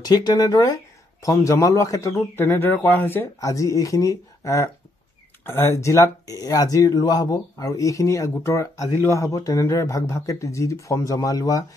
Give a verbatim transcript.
ঠিক তেনেদৰে ফৰ্ম জমা লোৱা ক্ষেত্ৰতো তেনেদৰে কৰা হৈছে আজি এইখিনি জিলাত আজি লোৱা হ'ব আৰু এইখিনি গোটৰ আজি লোৱা হ'ব তেনেদৰে ভাগ ভাগকে যি ফৰ্ম জমা লোৱা